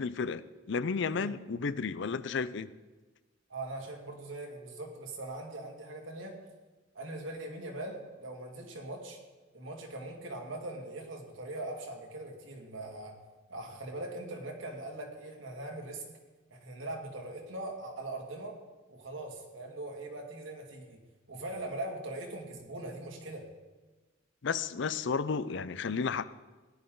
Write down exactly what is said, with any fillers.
الفرقه لامين يامال وبدري، ولا انت شايف ايه؟ اه انا شايف برضو زيك بالظبط، بس انا عندي عندي حاجه تانية. انا بالنسبه لي يمين يامال لو ما نزلش الماتش الماتش كان ممكن عامه يخلص بطريقه ابشع من كده بكتير. ما ما- خلي بالك انتر ميلان كان قال لك ايه، احنا هنعمل ريسك، احنا هنلعب بطريقتنا على ارضنا وخلاص، فاهم اللي هو ايه بقى، تيجي زي ما تيجي. وفعلا لما لعبوا بطريقتهم كسبونا، دي مشكله. بس بس برضه يعني خلينا حق،